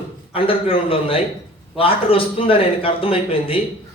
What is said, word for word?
Under గ్రౌండ్లో ఉన్నాయి. Water వస్తుందని ఆయనకు అర్థమైపోయింది.